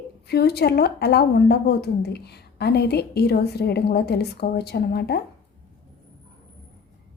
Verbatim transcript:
ఫ్యూచర్లో ఎలా ఉండబోతుంది అనేది ఈరోజు రీడింగ్లో తెలుసుకోవచ్చు అన్నమాట.